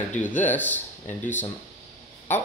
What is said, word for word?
Do this and do some out